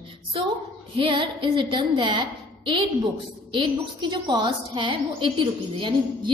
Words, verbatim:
So here is written that eight books, eight books की जो cost है वो eighty rupees है, यानी